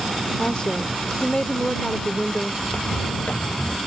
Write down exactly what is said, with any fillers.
Awesome. Who made him look out of the window?